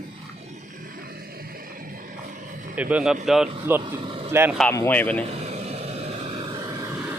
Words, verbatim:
ไปเบิ่งครับเดี๋ยวรถแล่นขามห้วยบัดนี้